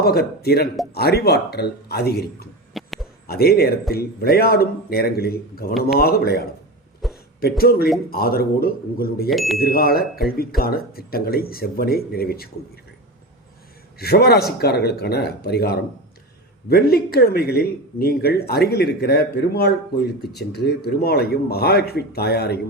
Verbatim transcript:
ஞாபகத்திறன், அறிவாற்றல் அதிகரிக்கும். அதே நேரத்தில் விளையாடும் நேரங்களில் கவனமாக விளையாடும். பெற்றோர்களின் ஆதரவோடு உங்களுடைய எதிர்கால கல்விக்கான திட்டங்களை செவ்வனே நிறைவேற்றிக் கொள்வீர்கள். ரிஷபராசிக்காரர்களுக்கான பரிகாரம்: வெள்ளிக்கிழமைகளில் நீங்கள் அருகில் இருக்கிற பெருமாள் கோயிலுக்கு சென்று பெருமாளையும் மகாலட்சுமி தாயாரையும்